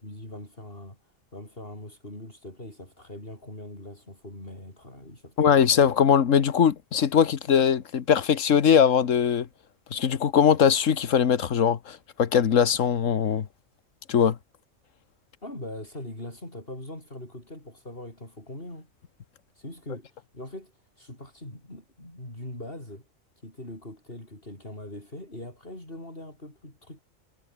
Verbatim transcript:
Je me dis, va me faire un, va me faire un Moscow Mule, s'il te plaît. Ils savent très bien combien de glaçons faut mettre. euh, Ils savent très Ouais, bien. ils savent comment. le- Mais du coup, c'est toi qui te l'es te l'es perfectionné avant de. Parce que du coup, comment t'as su qu'il fallait mettre genre, je sais pas, quatre glaçons, tu vois? Ah, bah ça, les glaçons, t'as pas besoin de faire le cocktail pour savoir il t'en faut combien, hein. C'est juste que. Et en fait, je suis parti d'une base qui était le cocktail que quelqu'un m'avait fait. Et après, je demandais un peu plus de trucs